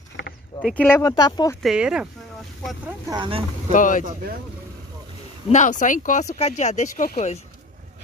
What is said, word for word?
Tem que levantar a porteira. Eu acho que pode trancar, né? Pode. Não, só encosta o cadeado, deixa que eu coisa.